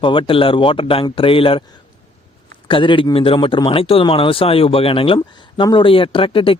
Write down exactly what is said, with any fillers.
power tiller, water tank, trailer, கதிரடிக்கும் இயந்திரம் மற்றும் அனைத்து விதமான விவசாய உபகரணங்களும் நம்மளுடைய டிராக்டர் டெக்